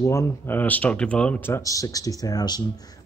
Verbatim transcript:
One uh, stock development, that's sixty thousand.